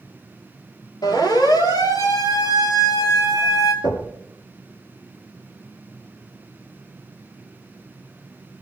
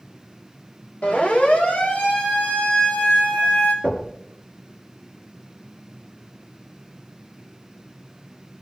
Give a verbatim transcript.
(no speech)